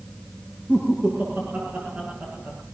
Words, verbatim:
(no speech)